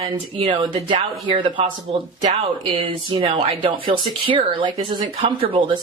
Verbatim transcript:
And, you know, the doubt here, the possible doubt is, you know, I don't feel secure, like this isn't comfortable, this